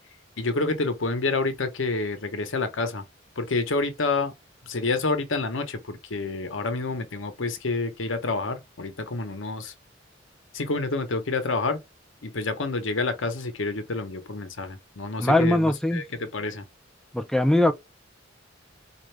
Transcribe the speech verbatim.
Y yo creo que te lo puedo enviar ahorita que regrese a la casa, porque de hecho ahorita sería eso ahorita en la noche, porque ahora mismo me tengo pues que, que ir a trabajar, ahorita como en unos cinco minutos me tengo que ir a trabajar, y pues ya cuando llegue a la casa, si quiero yo te lo envío por mensaje. No, no sé Va, qué, no hermano, sé sí, qué, qué te parece. porque amigo,